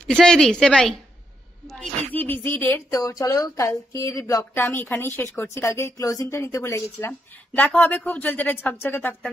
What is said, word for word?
পিছাই দিছে ভাই busy busy day. তো চলো কালকের ব্লগটা আমি এখানেই শেষ করছি, কালকে ক্লোজিংটা নিতে ভুলে গেছিলাম। দেখা হবে খুব জলদি ঝকঝকে তক